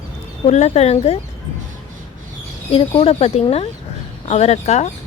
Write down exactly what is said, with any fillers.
உருளைக்கிழங்கு, இது கூட பார்த்திங்கன்னா அவரைக்காய்,